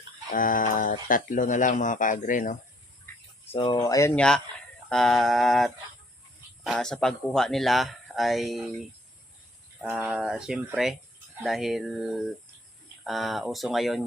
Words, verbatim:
uh, tatlo na lang mga kaagre, no? So ayun nga, at uh, uh, sa pagkuha nila ay uh, siyempre dahil uh, uso ngayon